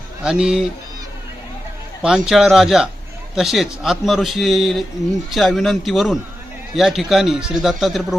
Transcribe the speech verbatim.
आणि पांचाळ राजा तसेच आत्मऋषींच्या विनंतीवरून या ठिकाणी श्री दत्तात्रय प्रभू